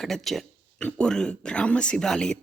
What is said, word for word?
கிடைச்ச ஒரு கிராம சிவாலயம்.